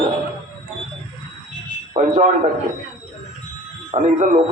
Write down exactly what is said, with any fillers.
पंचावन्न टक्के आणि इथं लोक